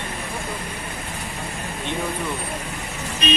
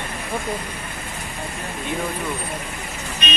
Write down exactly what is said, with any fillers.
ఈరోజు